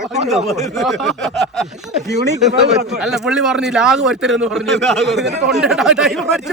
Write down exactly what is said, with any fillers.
അല്ല പുള്ളി പറഞ്ഞു ലാഗ് വരുത്തരുന്ന് പറഞ്ഞു.